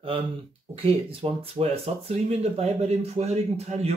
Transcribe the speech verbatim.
Ähm, okay, es waren zwei Ersatzriemen dabei bei dem vorherigen Teil. Ich